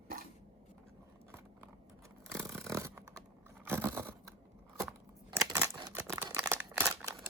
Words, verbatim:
(no speech)